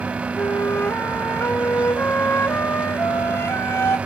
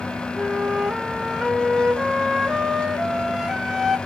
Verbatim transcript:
(no speech)